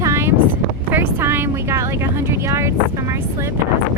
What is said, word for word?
times. First time we got like a hundred yards from our slip and I was